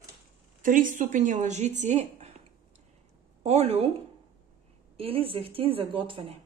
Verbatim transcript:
три супени лъжици олио или зехтин за готвене.